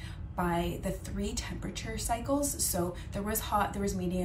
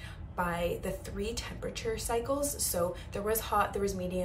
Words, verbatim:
by the three temperature cycles. So there was hot, there was medium,